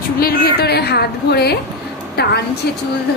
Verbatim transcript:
চুলের ভেতরে হাত ভরে টানছে চুল